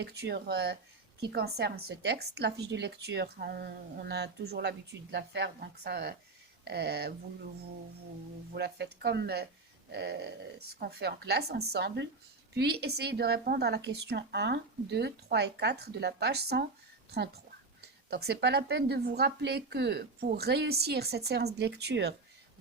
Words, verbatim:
lecture euh, qui concerne ce texte. La fiche de lecture, on, on a toujours l'habitude de la faire, donc ça, euh, vous, vous, vous, vous la faites comme euh, ce qu'on fait en classe ensemble. Puis, essayez de répondre à la question un, deux, trois et quatre de la page cent trente-trois. Donc, ce n'est pas la peine de vous rappeler que pour réussir cette séance de lecture,